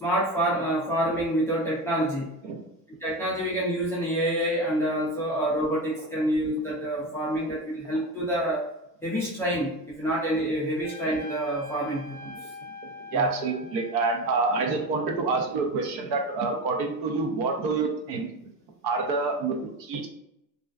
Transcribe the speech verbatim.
smart farm, uh, farming without technology. Technology we can use an A I and also uh, robotics can use that uh, farming that will help to the heavy strain if not any uh, heavy strain to the farming peoples. Yeah, absolutely. And uh, I just wanted to ask you a question that, uh, according to you, what do you think are the key